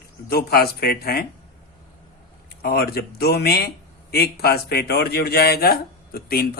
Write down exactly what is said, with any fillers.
दो फास्फेट हैं, और जब दो में एक फास्फेट और जुड़ जाएगा तो तीन